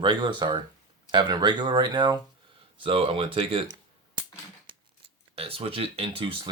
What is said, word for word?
regular, sorry. I have it in regular right now. So I'm going to take it and switch it into sleep.